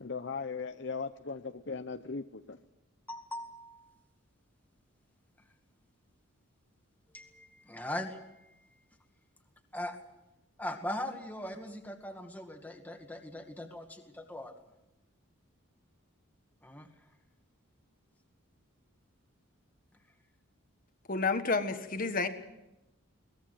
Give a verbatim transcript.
Ndo hayo ya, ya watu kwanza kupeana dripu sasa. Hai. Ah, ah bahari hiyo haiwezi kukaa na mzoga, ita ita ita, ita itatoa itatoa watu. Ah. Kuna mtu amesikiliza eh?